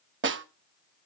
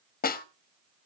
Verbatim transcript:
(no speech)